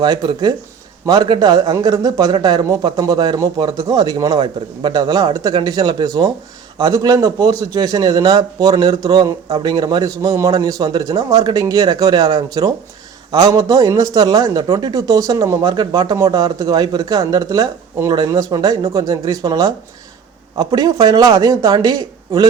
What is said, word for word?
வாய்ப்பு இருக்குது. மார்க்கெட்டு அங்கேருந்து பதினெட்டாயிரமோ பத்தொம்பதாயிரமோ போகிறதுக்கும் அதிகமான வாய்ப்பு இருக்குது. பட் அதெல்லாம் அடுத்த கண்டிஷனில் பேசுவோம். அதுக்குள்ளே இந்த போர் சுச்சுவேஷன் எதுனா போரை நிறுத்துகிறோம் அப்படிங்கிற மாதிரி சுமூகமான நியூஸ் வந்துருச்சுன்னா மார்க்கெட் இங்கேயே ரெக்கவரி ஆரம்பிச்சிடும். ஆக மொத்தம் இன்வெஸ்டர்லாம் இந்த டுவெண்ட்டி டூ தௌசண்ட் நம்ம மார்க்கெட் பாட்டம் அவுட் ஆகிறதுக்கு வாய்ப்பு இருக்குது. அந்த இடத்துல உங்களோட இன்வெஸ்ட்மெண்ட்டை இன்னும் கொஞ்சம் இன்க்ரீஸ் பண்ணலாம். அப்படியும் ஃபைனலாக அதையும் தாண்டி விழு